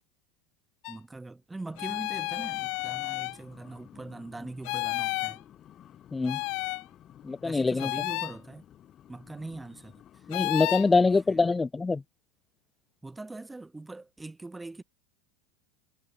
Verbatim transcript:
मक्का का नहीं, मक्के में भी तो रहता है ना एक दाना, एक जगह दाना ऊपर, दाना दाने के ऊपर दाना होता है। हम्म मक्का नहीं, ऐसे तो लेकिन सभी के ऊपर होता है। मक्का नहीं आंसर। नहीं, मक्का में दाने के ऊपर दाना नहीं होता ना सर। होता तो है सर, ऊपर एक के ऊपर एक ही।